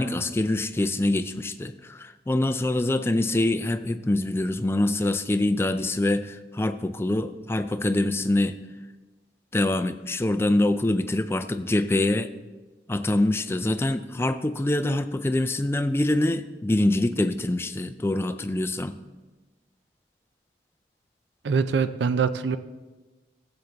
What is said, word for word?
askeri rüştiyesine geçmişti. Ondan sonra zaten liseyi hep hepimiz biliyoruz. Manastır Askeri İdadisi ve Harp Okulu, Harp Akademisi'ne devam etmişti. Oradan da okulu bitirip artık cepheye atanmıştı. Zaten Harp Okulu ya da Harp Akademisi'nden birini birincilikle bitirmişti. Doğru hatırlıyorsam. Evet evet ben de hatırlıyorum.